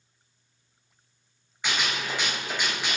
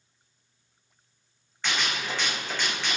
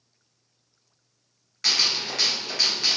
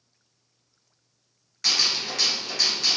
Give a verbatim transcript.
(no speech)